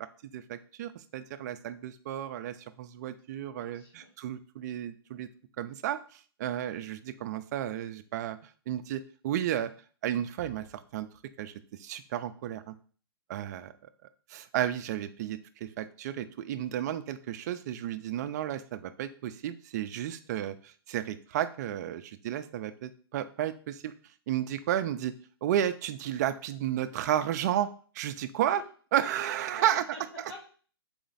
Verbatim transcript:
partie des factures, c'est-à-dire la salle de sport, l'assurance voiture, heu, tous tous les tous les trucs comme ça. Heu, je lui dis: «Comment ça, heu, j'ai pas» il me dit: «Oui, heu» ah une fois il m'a sorti un truc, ah j'étais super en colère, hein. Heu, ah oui, j'avais payé toutes les factures et tout. Il me demande quelque chose et je lui dis: «Non, non, là, ça va pas être possible, c'est juste, heu, c'est ric-rac», heu, je lui dis: «Là, ça va peut-être pas pas être possible». Il me dit quoi? Il me dit: «Ouais, tu dilapides notre argent». Je lui dis: «Quoi?»